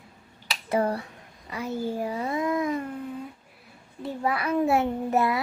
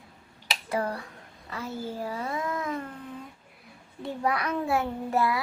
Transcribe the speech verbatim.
Ito. Ayan. Diba ang ganda?